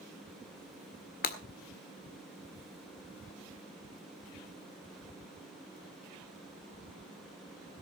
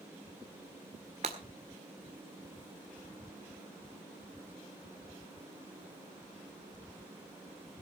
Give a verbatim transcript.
(no speech)